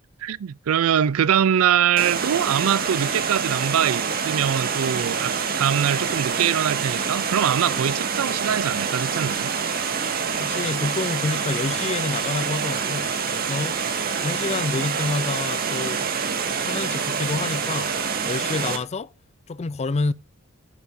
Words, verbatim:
그러면 그 다음날도 아마 또 늦게까지 남바 있으면 또 아- 다음날 조금 늦게 일어날 테니까 그럼 아마 거의 책자고 시간이지 않을까 싶은데. 사실 보통 보니까 열 시에는 나가라고 하더라고요. 그래서 한 시간 느릴 때마다 또 산행이 좀 붙기도 하니까 열 시에 나와서 조금 걸으면